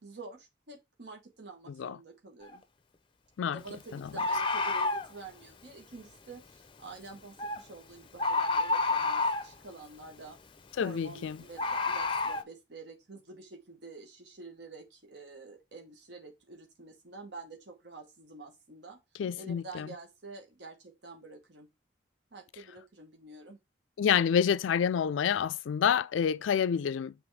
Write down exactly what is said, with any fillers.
zor. Hep marketten almak Zor. zorunda kalıyorum. Bir de bana tabii Marketten ki de aynı alıyorsun. tadı lezzeti vermiyor. Bir, ikincisi de ailem bahsetmiş olduğu gibi hayvanları yapamayız. Küçük alanlarda Tabii hormon ki. ve ilaçla besleyerek, hızlı bir şekilde şişirilerek, e, endüstriyel et üretilmesinden ben de çok rahatsızım aslında. Elimden Kesinlikle. gelse gerçekten bırakırım. Belki de bırakırım, bilmiyorum. Yani vejetaryen olmaya aslında, eee, kayabilirim.